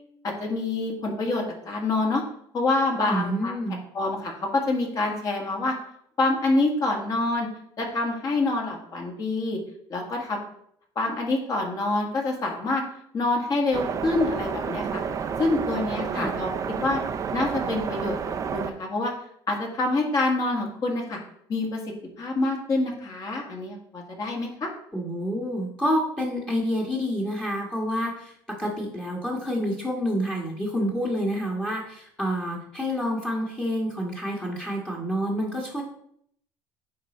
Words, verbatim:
อาจจะมีผลประโยชน์จากการนอนเนาะ เพราะว่าบอืาง บางแพลตม ฟอร์มอะค่ะ เขาก็จะมีการแชร์มาว่า ฟังอันนี้ก่อนนอนจะทำให้นอนหลับฝันดี แล้วก็ทำ ฟังอันนี้ก่อนนอนก็จะสามารถนอนให้เร็วขึ้น อะไรแบบเนี้ยค่ะ ซึ่งตัวเนี้ยคค่่ะ ะ เราคิดว่าน่าจะเป็นประโยชน์กับคุณนะคะ เพราะว่าอาจจะทำให้การนอนของคุณน่ะค่ะมีประสิทธิภาพมากขึ้นนะคะ อันเนี้ยพอจะได้ไหมคะ? โอ้โฮ ก็เป็นไอเดียที่ดีนะคะ เพราะว่าปกติแล้วก็เคยมีช่วงหนึ่งค่ะ อย่างที่คุณพูดเลยนะคะว่า อ่า ให้ลองฟังเพลงผ่อนคลาย ๆ ก่อนนอน มันก็ช่วย